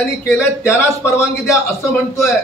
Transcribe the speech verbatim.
केलं त्यालाच परवानगी द्या असं म्हणतोय।